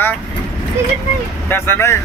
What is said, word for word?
Dasanay.